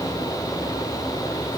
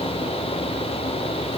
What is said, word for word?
(no speech)